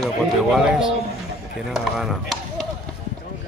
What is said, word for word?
Cuatro iguales, tienen la gana.